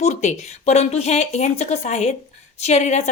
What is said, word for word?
पुरते. परंतु हे ह्यांचं कसं आहे, शरीराचा